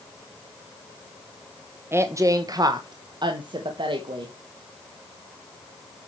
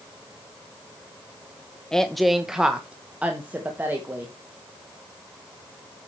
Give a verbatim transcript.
Aunt Jane coughed unsympathetically.